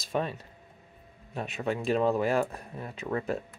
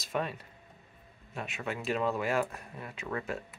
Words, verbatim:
It's fine. Not sure if I can get them all the way out. I have to rip it.